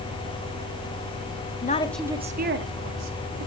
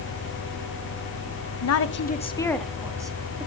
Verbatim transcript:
Not a kindred spirit, of course, but